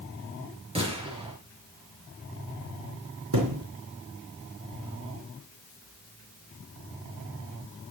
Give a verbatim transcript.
(no speech)